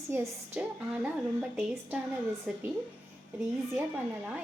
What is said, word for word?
Easiest ஆனால் ரொம்ப டேஸ்டான ரெசிபி. இது ஈஸியாக பண்ணலாம்.